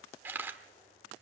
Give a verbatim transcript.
(no speech)